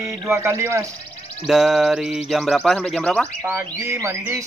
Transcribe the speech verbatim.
Dua kali, Mas. Dari jam berapa sampai jam berapa? Pagi mandi